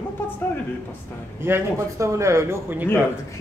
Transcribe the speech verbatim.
Ну, подставили и поставили. Я не подставляю Леху никак. Нет.